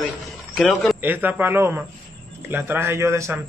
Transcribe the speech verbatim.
Creo que esta paloma la traje yo de Santiago.